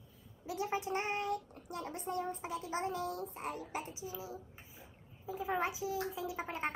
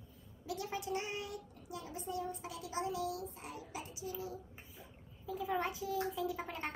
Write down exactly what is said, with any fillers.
video for tonight. Yan, ubos na yung spaghetti bolognese, ay fettuccine. Thank you for watching. Sa hindi pa po nakaka